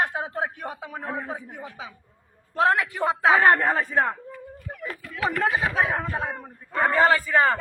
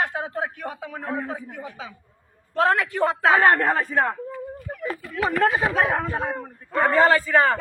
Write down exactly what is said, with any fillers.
তোরা কি হতাম মনে হয় তোরা কি হতাম তোরা না কি হতাম আমি হালাইছি না অন্য কিছু করে রান্না লাগা আমি হালাইছি না